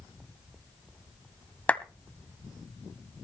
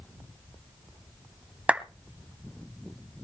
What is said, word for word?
(no speech)